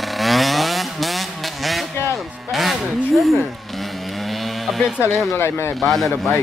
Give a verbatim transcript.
Look at him, spazzing, tripping. I've been telling him, like, man, buy another bike.